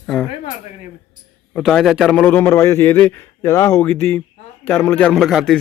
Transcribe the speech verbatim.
spray ਮਾਰ ਦੇਣੀ ਮੈਂ ਉਹ ਤਾਂ ਚਰਮਲ ਉਦੋਂ ਮਰਵਾਈ ਸੀ ਇਹਦੇ ਜਦਾ ਹੋ ਗਈ ਤੀ ਚਰਮਲ ਚਰਮਲ ਖਾਤੀ